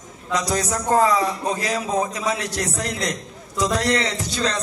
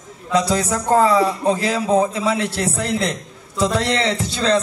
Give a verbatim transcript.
Na toisa kwa Ogembo Emani Chesainde. Todaye tichwe